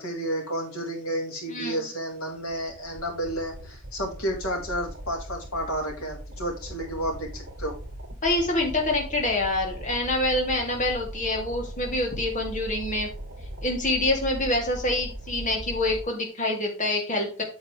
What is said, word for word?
फिर कॉन्जरिंग है, इंसीडियस है, नन है, एनाबेल है, सबके चार चार पांच पांच पार्ट आ रखे हैं। जो अच्छे लगे वो आप देख सकते हो। भाई ये सब इंटरकनेक्टेड है यार। एनाबेल में एनाबेल होती है, वो उसमें भी होती है कॉन्जरिंग में। इंसीडियस में भी वैसा सही सीन है कि वो एक को दिखाई देता है, एक हेल्प